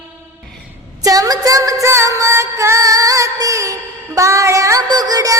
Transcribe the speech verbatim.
chamcham चमकाती Balya बुगड्या